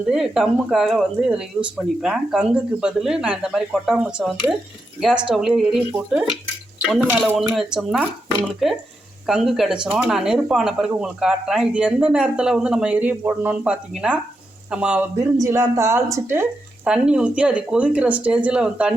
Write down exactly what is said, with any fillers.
வந்து டம்முக்காக வந்து இதில் யூஸ் பண்ணிப்பேன். கங்குக்கு பதில் நான் இந்த மாதிரி கொட்டாங்குச்சை வந்து கேஸ் ஸ்டவ்லேயே எரிய போட்டு ஒன்று மேலே ஒன்று வச்சோம்னா நம்மளுக்கு கங்கு கிடச்சிரும். நான் நெருப்பான பிறகு உங்களுக்கு காட்டுறேன். இது எந்த நேரத்தில் வந்து நம்ம எரிய போடணும்னு பார்த்தீங்கன்னா, நம்ம பிரிஞ்சிலாம் தாளிச்சிட்டு தண்ணி ஊற்றி அது கொதிக்கிற ஸ்டேஜில் தண்ணி